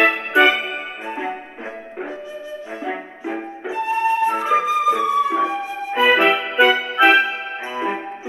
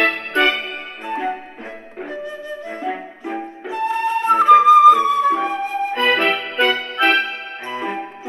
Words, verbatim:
(no speech)